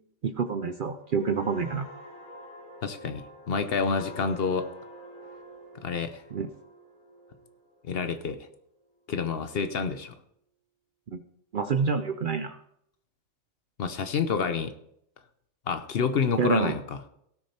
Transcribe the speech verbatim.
行くことになりそう。記憶に残んないから。確かに。毎回同じ感動、あれ、ね、得られて、けどまあ忘れちゃうんでしょ。うん、忘れちゃうのよくないな。まあ写真とかに、あ、記録に残らないのか。